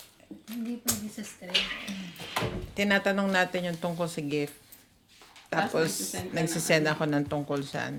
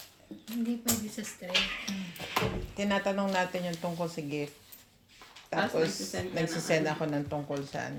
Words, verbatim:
Hindi pwede sa straight. Hmm. Tinatanong natin yung tungkol sa gift. Tapos, nagsisend ako ng tungkol saan.